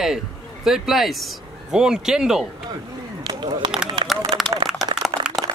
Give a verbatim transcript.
Hey, third place, Vaughan Kendall.